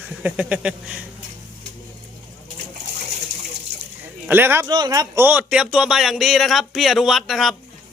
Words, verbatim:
อะไรครับโน่นครับโอ้เตรียมตัวมาอย่างดีนะครับพี่อนุวัฒน์นะครับ